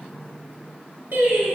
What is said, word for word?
(no speech)